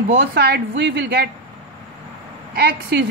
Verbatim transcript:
both sides we will get x is